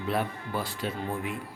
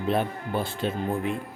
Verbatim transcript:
blockbuster movie